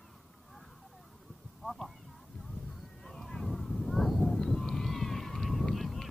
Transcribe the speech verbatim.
Opa.